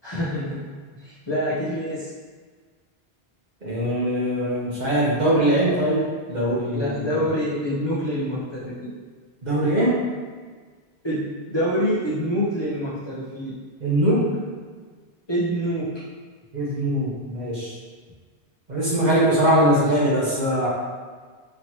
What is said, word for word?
لا اكيد الاسم. آه، مش عارف، دوري العين طيب، لا، دوري. دوري ادنوك للمحترفين. دوري ايه؟ دوري ادنوك للمحترفين. النوك. ادنوك. اسمه ماشي. اسمه غريب بصراحة بالنسبة لي، بس